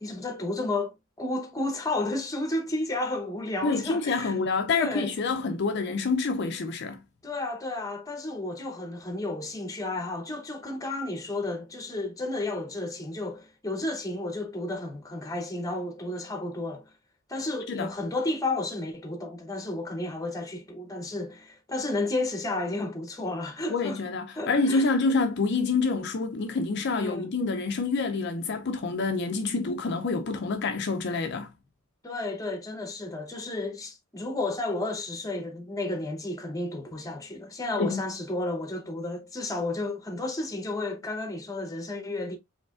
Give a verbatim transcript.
你怎么在读这么枯枯燥的书，就听起来很无聊。对，听起来很无聊，但是可以学到很多的人生智慧，是不是？对啊，对啊，但是我就很很有兴趣爱好，就就跟刚刚你说的，就是真的要有热情，就有热情我就读得很很开心，然后我读的差不多了。但是有很多地方我是没读懂的，但是我肯定还会再去读，但是但是能坚持下来已经很不错了。我也觉得，而且就像就像读易经这种书，你肯定是要有一定的人生阅历了，你在不同的年纪去读，可能会有不同的感受之类的。对对，真的是的，就是如果在我二十岁的那个年纪，肯定读不下去的。现在我三十多了，我就读的，至少我就很多事情就会，刚刚你说的人生阅历。